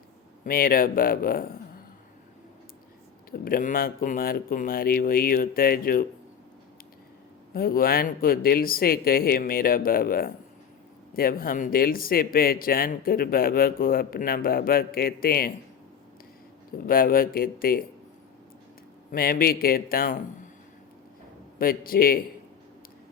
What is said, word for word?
मेरा बाबा। तो ब्रह्मा कुमार कुमारी वही होता है जो भगवान को दिल से कहे मेरा बाबा। जब हम दिल से पहचान कर बाबा को अपना बाबा कहते हैं तो बाबा कहते, मैं भी कहता हूँ बच्चे